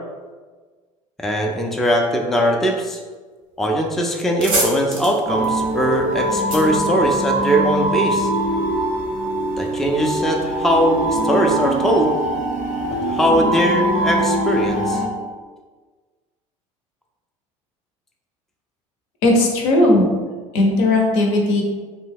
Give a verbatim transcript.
And interactive narratives, audiences can influence outcomes or explore stories at their own pace. That changes not how stories are told, but how they're experienced. It's true. Interactivity